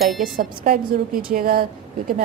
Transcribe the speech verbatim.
करके सब्सक्राइब ज़रूर कीजिएगा, क्योंकि मैं